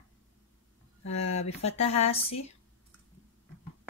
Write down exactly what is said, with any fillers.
uh, bifata hasi